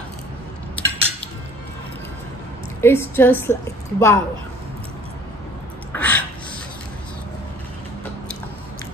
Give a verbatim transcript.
It's just like wow.